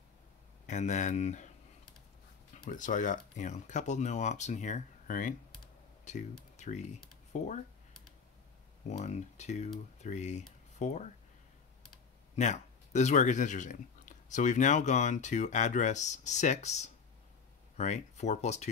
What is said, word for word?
And then, so I got, you know, a couple no ops in here, right? Two, three, four. One, two, three, four. Now, this is where it gets interesting. So we've now gone to address six, right? Four plus two.